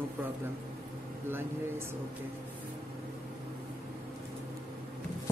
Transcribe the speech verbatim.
No problem. Line here is okay.